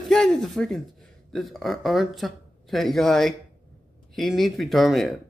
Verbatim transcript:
Yeah, there's a freaking, this our, our tank guy. He needs to be terminated.